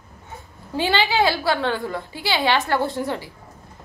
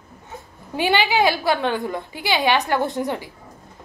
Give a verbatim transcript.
मी नाही काय हेल्प करणार आहे तुला, ठीक आहे, ह्या असल्या गोष्टींसाठी.